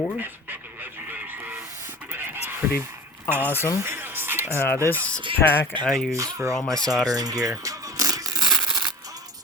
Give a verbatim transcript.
It's pretty awesome. Uh, this pack I use for all my soldering gear.